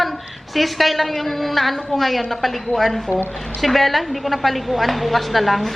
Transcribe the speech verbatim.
Si Sky lang yung naano ko ngayon, napaliguan ko. Si Bella, hindi ko napaliguan, bukas na lang.